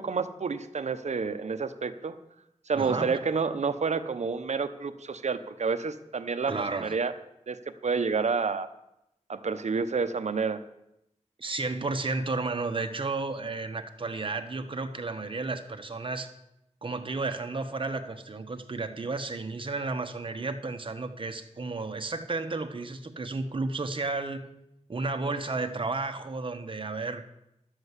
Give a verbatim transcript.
poco más purista en ese, en ese aspecto. O sea, me Ajá. gustaría que no, no fuera como un mero club social, porque a veces también la claro. masonería es que puede llegar a, a percibirse de esa manera. cien por ciento, hermano. De hecho, en la actualidad yo creo que la mayoría de las personas, como te digo, dejando afuera la cuestión conspirativa, se inician en la masonería pensando que es como exactamente lo que dices tú, que es un club social, una bolsa de trabajo donde, a ver,